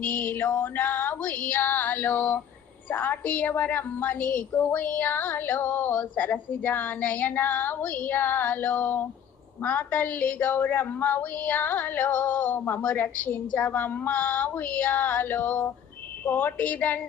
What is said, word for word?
నీలోన ఉయ్యాలో సాటి ఎవరమ్మ నీకు ఉయ్యాలో సరసిజానయన ఉయ్యాలో మా తల్లి గౌరమ్మ ఉయ్యాలో మము రక్షించవమ్మ ఉయ్యాలో కోటి దండ